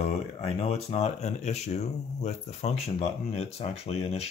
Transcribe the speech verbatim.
So I know it's not an issue with the function button, it's actually an issue